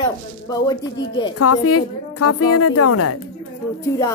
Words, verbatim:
But what did you get? Coffee, coffee and a donut. For two dollars.